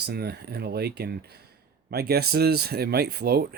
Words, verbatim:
in the in a lake, and my guess is it might float.